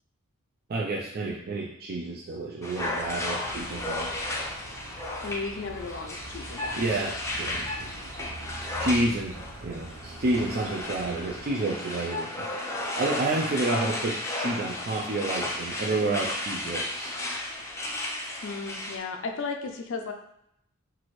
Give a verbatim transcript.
I guess any any cheese is delicious. We love that cheese and dog. I mean, you can never go wrong with cheese and dog. Yeah. yeah. Cheese and you know, cheese and something fried. Cheese roast is like I, I haven't figured out how to put cheese on coffee or ice cream. Everywhere else, cheese roast. Mm, yeah, I feel like it's because like